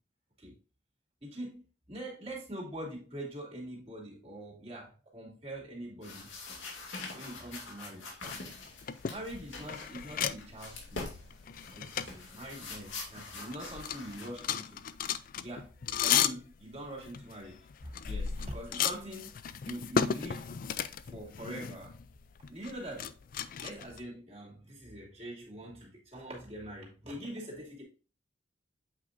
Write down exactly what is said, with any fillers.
Okay, the truth, let, let's nobody pressure anybody or yeah compel anybody when it comes to marriage. Marriage is not is not a child's play. Marriage is it's not something you rush into. Yeah, I mean you don't rush into marriage. Yes, because it's something you, you live for forever. Do you know that? Let's assume um this is your church. You want to pick someone wants to get married. They give you certificate.